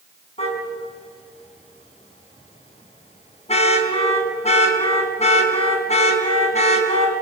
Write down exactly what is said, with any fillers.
(no speech)